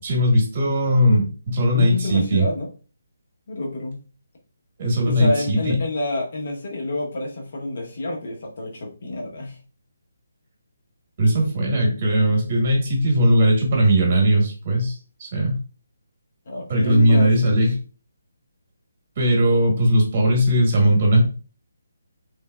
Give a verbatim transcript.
Sí, hemos visto solo Night Es City. demasiado, ¿no? Pero, pero. Es solo O Night sea, en, en, en City. la, en la serie luego parece afuera un desierto y está todo hecho mierda. Pero eso afuera, creo. Es que Night City fue un lugar hecho para millonarios, pues. O sea, Ah, para que pero los es millonarios se más. alejen. Pero, pues los pobres se, se amontonan.